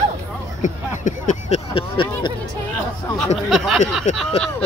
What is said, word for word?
For the table.